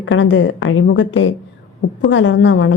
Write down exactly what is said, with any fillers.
കണത് അഴിമുഖത്തെ ഉപ്പ് കലർന്ന മണൽ